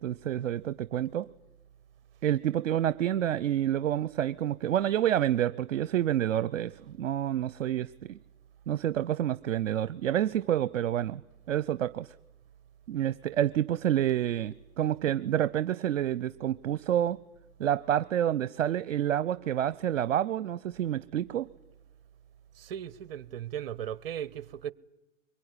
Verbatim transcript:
Entonces ahorita te cuento. El tipo tiene una tienda y luego vamos ahí como que, bueno, yo voy a vender porque yo soy vendedor de eso. No, no soy este, no soy otra cosa más que vendedor. Y a veces sí juego, pero bueno, es otra cosa. Este, el tipo se le, como que de repente se le descompuso la parte donde sale el agua que va hacia el lavabo. No sé si me explico. Sí, sí, te, te entiendo, pero ¿qué, qué fue? Qué